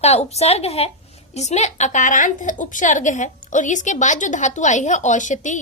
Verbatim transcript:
का उपसर्ग है, जिसमें अकारांत उपसर्ग है और इसके बाद जो धातु आई है औषधि